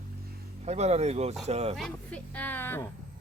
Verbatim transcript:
활발하네 이거 진짜. When fi- uh, 어.